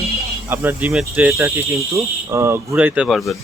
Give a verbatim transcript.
আপনার ডিমের ট্রেটাকে কিন্তু ঘুরাইতে পারবেন।